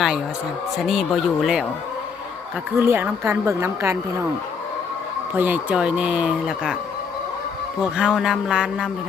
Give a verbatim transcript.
ไก่ว่าซั่นสนี่บ่อยู่แล้วก็คือเรียกน้ำกันเบิ่งน้ำกันพี่น้องพ่อใหญ่จอยแน่แล้วก็พวกเฮานำร้านนำพี่น้อง